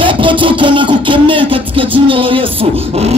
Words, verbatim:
Hapo tuko na kukemea katika jina la Yesu.